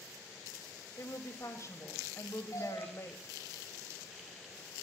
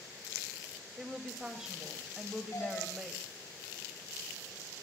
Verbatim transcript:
It will be fashionable, and we'll be married late.